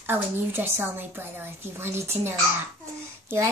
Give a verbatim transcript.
Oh, and you just saw my brother if you wanted to know that. You